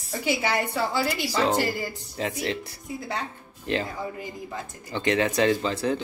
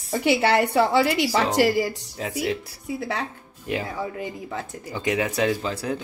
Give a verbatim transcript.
Okay, guys, so I already buttered so it. That's see? it. See the back? Yeah. I already buttered it. Okay, that side is buttered.